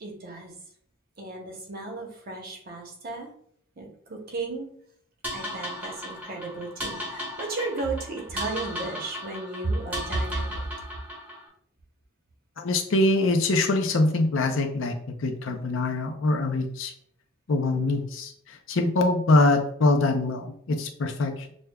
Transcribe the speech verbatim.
It does. And the smell of fresh pasta and cooking, I bet that's incredible too. What's your go-to Italian dish when you uh, dine out? Honestly, it's usually something classic like a good carbonara or a rich bolognese. Simple but well done well. It's perfection.